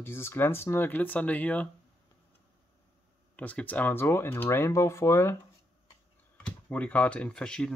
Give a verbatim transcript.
Dieses glänzende, glitzernde hier, das gibt es einmal so in Rainbow Foil, wo die Karte in verschiedenen